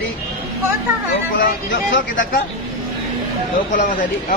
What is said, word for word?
Di. Kota kan? Doko lang, kita ka? Doko lang tadi.